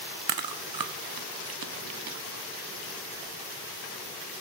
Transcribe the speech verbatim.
(no speech)